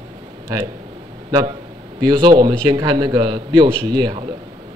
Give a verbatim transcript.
哎，那比如说我们先看那个六十页好了。